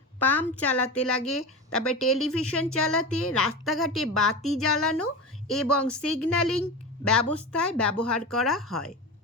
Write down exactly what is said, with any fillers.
Pump চালাতে লাগে, তারপরে টেলিভিশন চালাতে, রাস্তাঘাটে বাতি জ্বালানো এবং সিগন্যালিং ব্যবস্থায় ব্যবহার করা হয়।